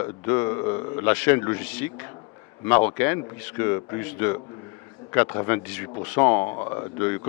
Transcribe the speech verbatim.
de la chaîne logistique marocaine, puisque plus de quatre-vingt-dix-huit pour cent de